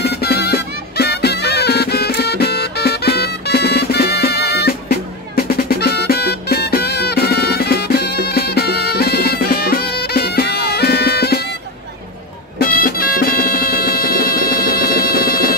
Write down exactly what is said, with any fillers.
(no speech)